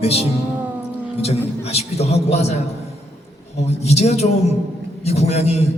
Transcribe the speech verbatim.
내심 굉장히 아쉽기도 하고 맞아요. 어, 이제야 좀 이 공연이